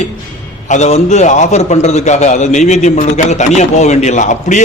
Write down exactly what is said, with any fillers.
அதை வந்து ஆஃபர் பண்றதுக்காக, அதை நைவேத்தியம் பண்றதுக்காக தனியா போக வேண்டியலாம். அப்படியே